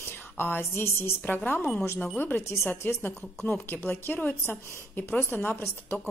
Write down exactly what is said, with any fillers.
А здесь есть программа, можно выбрать, и, соответственно, кнопки блокируются, и просто-напросто только